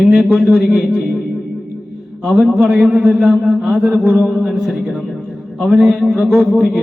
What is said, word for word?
എന്നെ കൊണ്ടുവരികയും ചെയ്യും. അവൻ പറയുന്നതെല്ലാം ആദരപൂർവ്വം അനുസരിക്കണം. അവനെ പ്രകോപിപ്പിക്കുക.